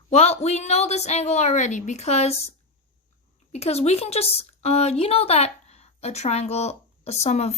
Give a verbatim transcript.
Well, we know this angle already because because we can just uh you know that a triangle, a sum of